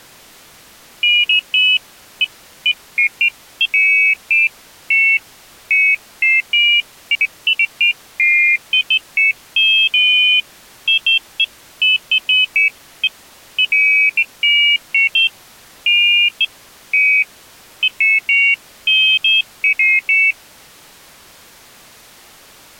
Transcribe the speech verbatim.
(no speech)